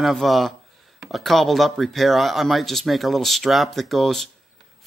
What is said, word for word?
Kind of a, a cobbled up repair. I, I might just make a little strap that goes